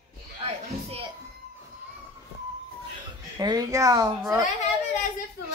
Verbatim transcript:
Alright, let me see it. Here you go, bro. Should I have it as if the